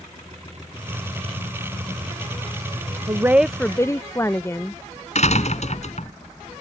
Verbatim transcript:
Hooray for Bitty Flanagan.